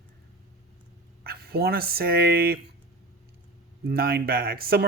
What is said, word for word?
I want to say nine bags, somewhere